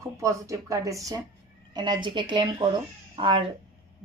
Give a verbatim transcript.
খুব positive card এসছে। এনার্জিকে claim করো আর